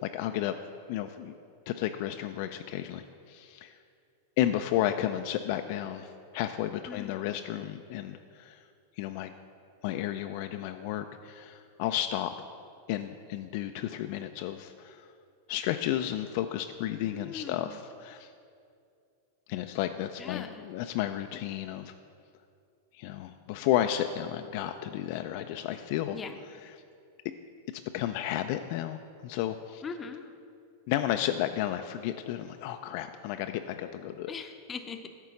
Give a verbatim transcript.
Like, I'll get up, you know, f to take restroom breaks occasionally. And before I come and sit back down halfway between the Mhm. restroom and, you know, my my area where I do my work, I'll stop and and do two or three minutes of stretches and focused breathing and Mm. stuff. And it's like that's my Yeah. that's my routine of, you know, before I sit down, I've got to do that or I just I feel Yeah. it, it's become habit now. And so Mhm. now when I sit back down and I forget to do it, I'm like, "Oh crap." And I got to get back up and go do it.